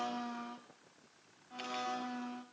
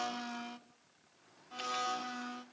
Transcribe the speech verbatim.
(no speech)